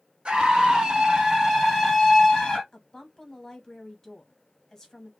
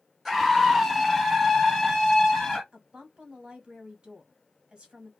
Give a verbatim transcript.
A bump on the library door, as from a